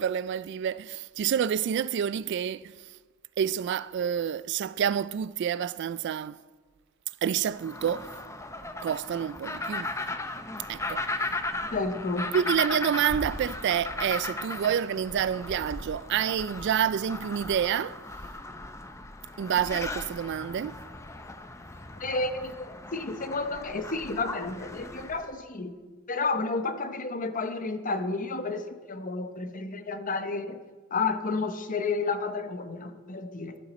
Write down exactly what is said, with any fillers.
per le Maldive. Ci sono destinazioni che, e insomma, eh, sappiamo tutti, è abbastanza risaputo, costano un po' di più. Ecco. Quindi la mia domanda per te è: se tu vuoi organizzare un viaggio, hai già ad esempio un'idea in base a queste domande? Eh, sì, secondo me sì, va bene, nel mio caso sì, però volevo un po' capire come poi orientarmi. Io per esempio preferirei andare a conoscere la Patagonia, per dire.